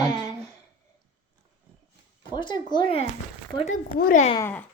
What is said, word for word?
Porta górę. Porta górę.